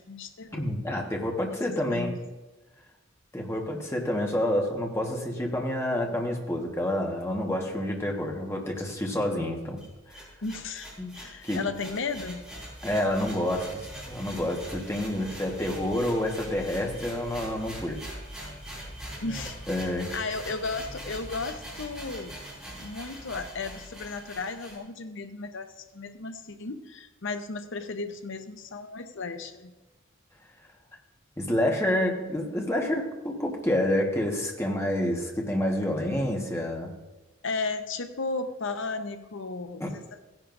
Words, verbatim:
Ah, terror pode ser também. Terror pode ser também. Eu só, só não posso assistir com a minha, com a minha esposa, que ela, ela não gosta de filme de terror. Eu vou ter que assistir sozinho, então. Ela Que, tem medo? é, ela não gosta. Ela não gosta. Se tem se é terror ou extraterrestre, ela não, ela não curte. É, Ah, eu, eu gosto, eu gosto muito é, dos sobrenaturais, eu morro de medo, mas eu assisto mesmo assim. Mas os meus preferidos mesmo são o slasher. Slasher, slasher, como que é? É aqueles que é mais, que tem mais violência. É tipo Pânico,